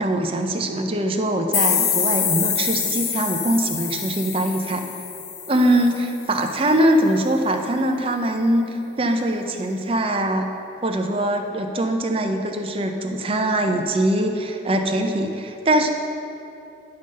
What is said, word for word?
让我想起什么，就是说我在国外有没有吃西餐，我更喜欢吃的是意大利菜。嗯，法餐呢，怎么说？法餐呢，他们虽然说有前菜啊，或者说呃中间的一个就是主餐啊，以及呃甜品，但是